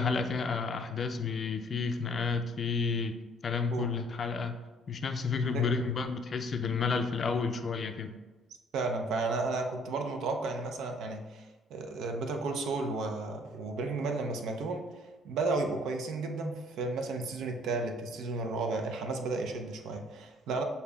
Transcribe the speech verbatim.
حلقة فيها أحداث بي- في خناقات في كلام كل حلقة، مش نفس فكرة بريكنج باد، بتحس بالملل في الأول شوية كده. فعلا فعلا انا أنا كنت برضو متوقع ان مثلا يعني بيتر كول سول وبريكنج باد لما سمعتهم بدأوا يبقوا كويسين جدا في مثلا السيزون الثالث السيزون الرابع الحماس بدأ يشد شوية. لا لا